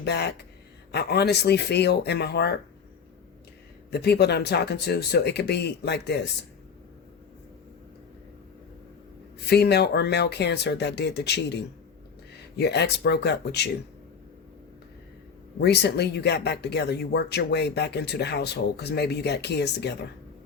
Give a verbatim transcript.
back. I honestly feel in my heart the people that I'm talking to. So it could be like this. Female or male Cancer that did the cheating. Your ex broke up with you. Recently, you got back together. You worked your way back into the household because maybe you got kids together.